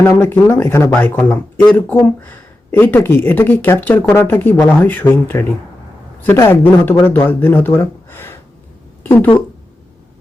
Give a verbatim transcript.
আমরা কিনলাম, এখানে বাই করলাম, এরকম। এইটা কি এটা কি ক্যাপচার করাটা কি বলা হয় সুইং ট্রেডিং। সেটা একদিন হতে পারে, দশ দিন হতে পারে, কিন্তু